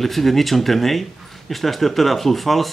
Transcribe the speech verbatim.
lipsit de niciun temei, niște așteptări absolut false.